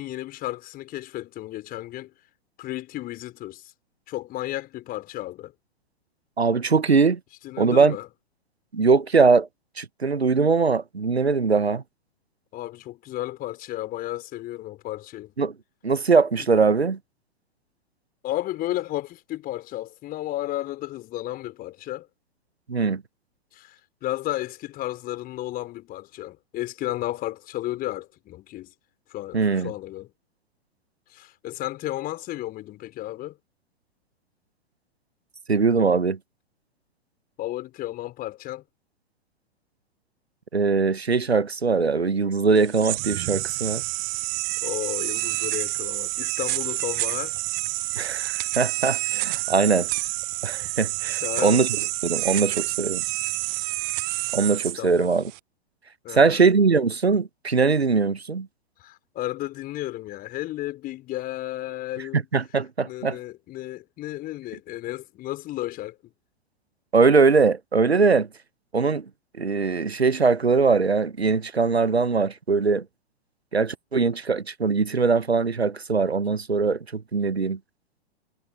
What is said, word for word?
yeni bir şarkısını keşfettim geçen gün. Pretty Visitors. Çok manyak bir parça abi. Abi çok iyi. Hiç Onu dinledin ben mi? yok ya çıktığını duydum ama dinlemedim daha. Abi çok güzel parça ya. Bayağı seviyorum o parçayı. Na- Nasıl yapmışlar abi? Abi böyle hafif bir parça aslında ama ara ara da hızlanan bir parça. Hmm. Biraz daha eski tarzlarında olan bir parça. Eskiden daha farklı çalıyordu ya artık Nokia'yı. Şu an, şu Hmm. ana göre. E sen Teoman seviyor muydun peki abi? Seviyordum abi. Favori Teoman parçan? Ee, şey şarkısı var ya böyle Yıldızları Yakalamak diye bir şarkısı var. O yıldızları yakalamak. İstanbul'da sonbahar. Aynen. Onu da çok Şahanesin. severim. Onu da çok severim. Onu da çok severim İstanbul. abi. Sen Aha. şey dinliyor musun? Pinani dinliyor musun? Arada dinliyorum ya. Hele bir gel. Ne ne ne ne ne ne. E, nas- Nasıl da o şarkı? Öyle öyle. Öyle de onun e, şey şarkıları var ya. Yeni çıkanlardan var. Böyle gerçi o yeni çıka- çıkmadı. Yitirmeden falan diye şarkısı var. Ondan sonra çok dinlediğim.